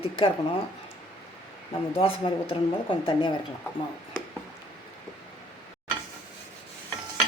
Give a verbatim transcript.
திக்காக இருக்கணும். நம்ம தோசை மாதிரி ஊற்றுறோம் போது கொஞ்சம் தண்ணியாக வைக்கலாம் மாவு.